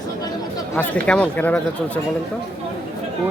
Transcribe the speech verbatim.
আজকে কেমন কেনাবেচা চলছে বলেন তো?